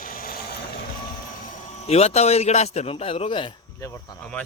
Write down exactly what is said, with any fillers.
ಇವತ್ತ ಐದು ಗಿಡ ಹಚ್ತೇನೆ ಉಂಟ ಅದ್ರಾಗ ಇಲ್ಲೇ ಬರ್ತಾನ